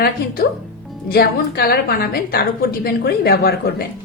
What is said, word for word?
আপনারা কিন্তু যেমন কালার বানাবেন তার উপর ডিপেন্ড করেই ব্যবহার করবেন।